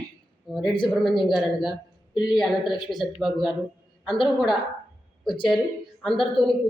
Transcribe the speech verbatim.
రెడ్డి సుబ్రహ్మణ్యం గారు అనగా పిల్లి అనంతలక్ష్మి సత్యబాబు గారు అందరూ కూడా వచ్చారు. అందరితోని